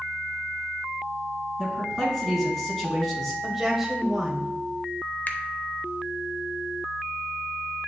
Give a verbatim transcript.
The perplexities of the situations. Objection one.